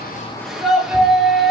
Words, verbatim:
Stop it!